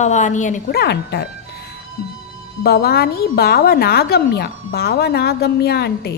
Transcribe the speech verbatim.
భవాని అని కూడా అంటారు. భవాని భావనాగమ్య. భావనాగమ్య అంటే